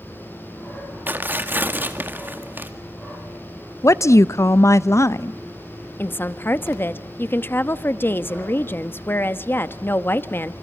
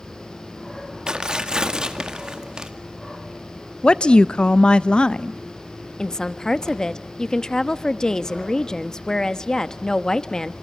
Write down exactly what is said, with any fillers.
What do you call my line? In some parts of it, you can travel for days in regions where as yet no white man